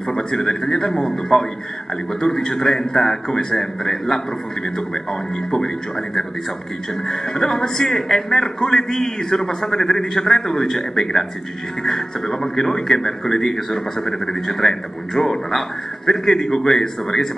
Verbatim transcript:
Informazione dall'Italia del mondo, poi alle quattordici e trenta come sempre l'approfondimento come ogni pomeriggio all'interno di South Kitchen. Madame Massier, è mercoledì, sono passate le tredici e trenta, uno dice, eh beh grazie Gigi, sapevamo anche noi che è mercoledì che sono passate le tredici e trenta, buongiorno, no? Perché dico questo? Perché siamo